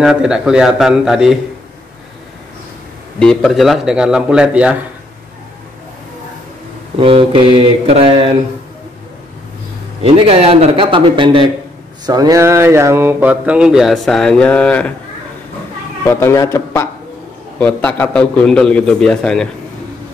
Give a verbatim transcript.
Tidak kelihatan tadi, diperjelas dengan lampu L E D ya. Oke, keren. Ini kayak undercut tapi pendek. Soalnya yang potong biasanya potongnya cepak, kotak atau gondol gitu biasanya.